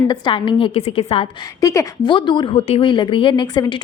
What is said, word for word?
Understanding है किसी के साथ, ठीक है, वो दूर होती हुई लग रही है। Next seventy